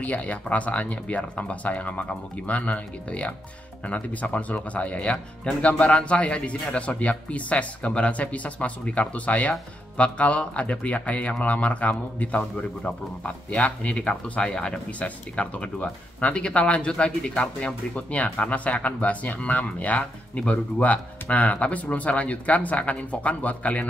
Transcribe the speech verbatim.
pria ya perasaannya biar tambah sayang sama kamu gimana gitu ya. Nah, nanti bisa konsul ke saya ya. Dan gambaran saya di sini ada zodiak Pisces. Gambaran saya Pisces masuk di kartu saya. Bakal ada pria kaya yang melamar kamu di tahun dua ribu dua puluh empat ya. Ini di kartu saya ada Pisces di kartu kedua. Nanti kita lanjut lagi di kartu yang berikutnya karena saya akan bahasnya enam ya. Ini baru dua. Nah, tapi sebelum saya lanjutkan, saya akan infokan buat kalian